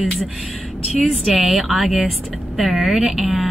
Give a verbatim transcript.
It's Tuesday, August third, and